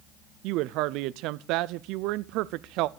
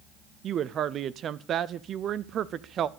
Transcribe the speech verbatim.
You would hardly attempt that if you were in perfect health.